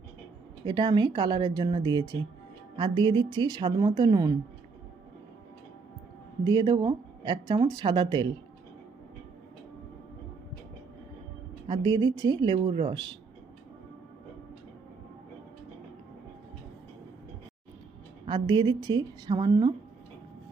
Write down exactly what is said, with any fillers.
এটা আমি কালারের জন্য দিয়েছি। আর দিয়ে দিচ্ছি স্বাদমতো নুন, দিয়ে দেবো এক চামচ সাদা তেল, আর দিয়ে দিচ্ছি লেবুর রস। আর দিয়ে দিচ্ছি সামান্য